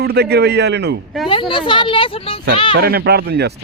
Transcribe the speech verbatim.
దగ్గర వెయ్యాలి నువ్వు. సరే సరే నేను ప్రార్థన చేస్తా.